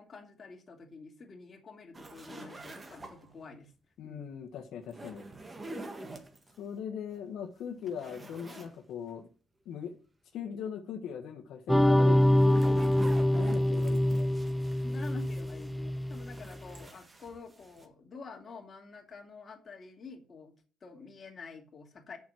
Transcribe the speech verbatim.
感じたりした時にすぐ逃げ込めるところがちょっと怖いです。うん、確かに確かに。それで、まあ、空気がなんかこう地球上の空気が全部回線にならなければいいですね。多分だからこうあそこのこうドアの真ん中のあたりにこうきっと見えないこう境